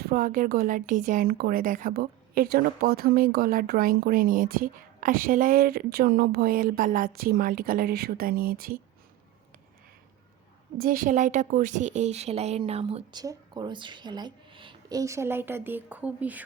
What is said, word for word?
ফ্রকের গলার ডিজাইন করে দেখাবো। এর জন্য প্রথমে গলা ড্রয়িং করে নিয়েছি, আর সেলাইয়ের জন্য ভয়েল বা লাচ্ছি মাল্টি কালারের সুতা নিয়েছি। যে সেলাইটা করছি এই সেলাইয়ের নাম হচ্ছে ক্রস সেলাই। এই সেলাইটা দিয়ে খুবই